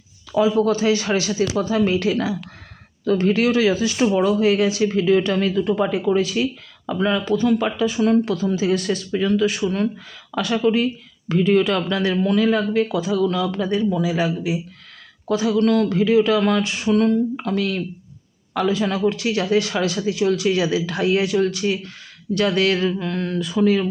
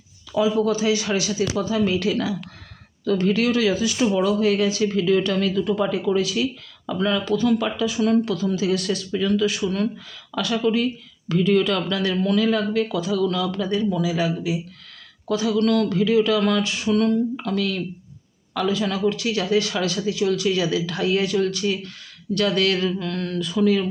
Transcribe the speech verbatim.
অল্প কথায় সাড়ে সাতের কথা মেটে না। তো ভিডিওটা যথেষ্ট বড় হয়ে গেছে, ভিডিওটা আমি দুটো পার্টে করেছি। আপনারা প্রথম পার্টটা শুনুন, প্রথম থেকে শেষ পর্যন্ত শুনুন। আশা করি ভিডিওটা আপনাদের মনে লাগবে, কথাগুলো আপনাদের মনে লাগবে। কথাগুলো ভিডিওটা আমার শুনুন, আমি আলোচনা করছি। যাদের সাড়ে সাথে চলছে, যাদের ঢাইয়া চলছে, যাদের শনির